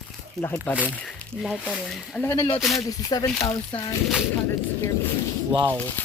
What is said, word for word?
Laki pa rin. Laki pa rin. Ang laki ng lote na dito, seven thousand eight hundred square meters. Wow.